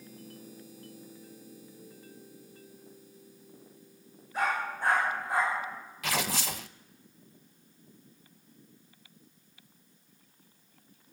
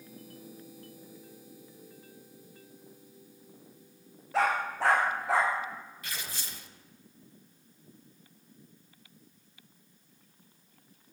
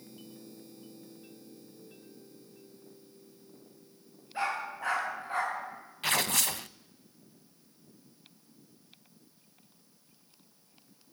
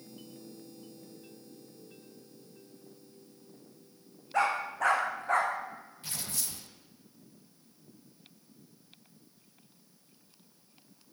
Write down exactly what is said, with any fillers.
(no speech)